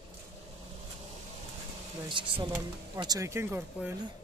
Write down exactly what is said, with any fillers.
Ichki salon ochiq ekan, ko'rib qo'yaylik.